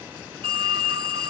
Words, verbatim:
(no speech)